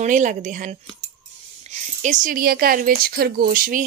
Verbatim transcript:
ਸੋਹਣੇ ਲੱਗਦੇ ਹਨ। ਇਸ ਚਿੜੀਆ ਘਰ ਵਿੱਚ ਖਰਗੋਸ਼ ਵੀ